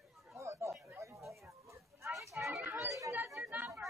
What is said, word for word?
I guess you're not